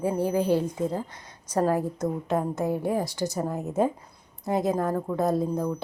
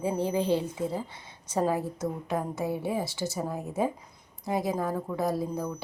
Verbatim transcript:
ನೀವೇ ಹೇಳ್ತೀರಾ ಚೆನ್ನಾಗಿತ್ತು ಊಟ ಅಂತ ಹೇಳಿ, ಅಷ್ಟು ಚೆನ್ನಾಗಿದೆ. ಹಾಗೆ ನಾನು ಕೂಡ ಅಲ್ಲಿಂದ ಊಟ